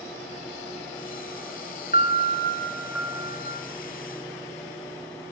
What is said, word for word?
(no speech)